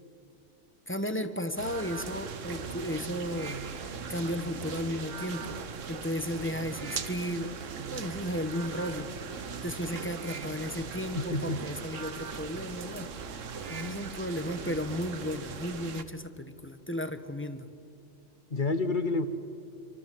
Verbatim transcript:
Cambian el pasado y eso, eso cambia el futuro al mismo tiempo. Entonces él deja de existir, bueno, eso se vuelve un rollo. Después se queda atrapado en ese tiempo, porque va a salir otro problema. Bueno, es un problema, pero muy bueno, muy bien hecha esa película. Te la recomiendo. Ya, yo creo que le